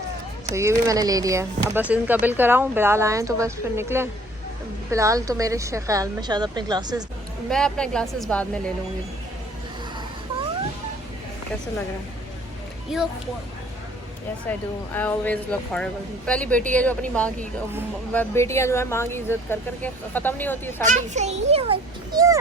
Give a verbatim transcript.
तो ये भी मैंने ले लिया है। अब बस इनका बिल कराऊँ, बिलाल आएँ तो बस फिर निकलें। बिलाल तो मेरे ख्याल में शायद अपने ग्लासेस, मैं अपने ग्लासेस बाद में ले लूँगी। कैसा लग रहा है? You look horrible. Yes, I do. I always look horrible. पहली बेटी है जो अपनी माँ की, बेटियाँ जो है माँ की इज्जत कर करके ख़त्म नहीं होती है साड़ी।